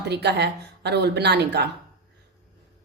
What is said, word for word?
तरीका है रोल बनाने का।